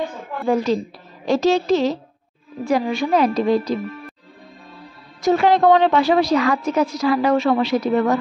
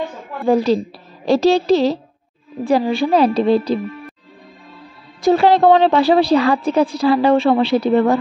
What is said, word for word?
ভেলটিন এটি একটি জেনারেশনের অ্যান্টিবায়োটিক। চুলকানি কমানোর পাশাপাশি হাঁচি কাশি ঠান্ডা ও সমস্যা এটি ব্যবহার